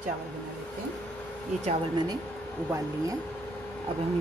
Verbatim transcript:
चावल बना लेते हैं। ये चावल मैंने उबाल लिए हैं। अब हम